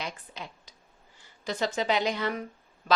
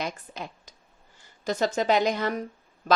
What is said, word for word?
Tax act. तो सबसे पहले हम